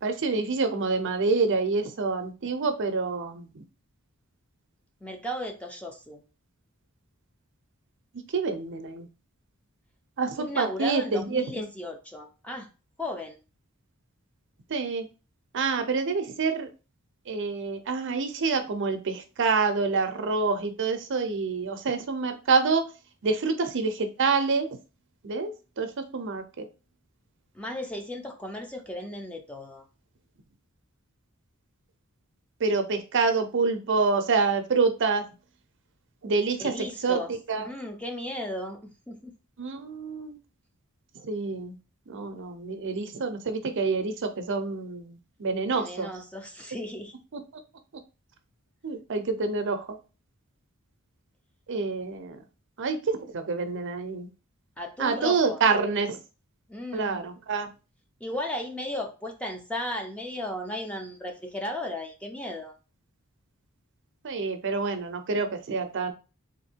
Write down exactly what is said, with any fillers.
Parece un edificio como de madera y eso antiguo, pero... Mercado de Toyosu. ¿Y qué venden ahí? Ah, son inaugurado en dos mil dieciocho. Ah, joven. Sí. Ah, pero debe ser... Eh, ah, ahí llega como el pescado, el arroz y todo eso. Y, o sea, es un mercado de frutas y vegetales. ¿Ves? Toyosu Market. Más de seiscientos comercios que venden de todo. Pero pescado, pulpo, o sea, frutas, delicias exóticas. Mm, ¡Qué miedo! Mm, sí, no, no, erizo, no sé, viste que hay erizos que son venenosos. Venenosos, sí. Hay que tener ojo. Eh, ay, ¿qué es eso que venden ahí? Atún ah, rojo. Todo carnes. Mm. Claro, ah. Igual ahí medio puesta en sal, medio no hay una refrigeradora ahí, qué miedo. Sí, pero bueno, no creo que sea tan